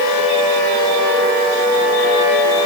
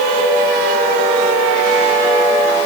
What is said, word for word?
(no speech)